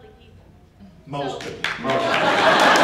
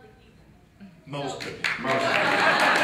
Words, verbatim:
Most of it. Most of it.